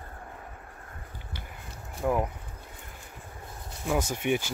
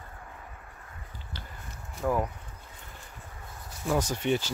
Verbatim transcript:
No, no Sofia.